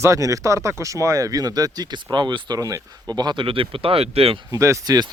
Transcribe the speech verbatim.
Задній ліхтар також має, він йде тільки з правої сторони. Бо багато людей питають, де, де з цієї сторони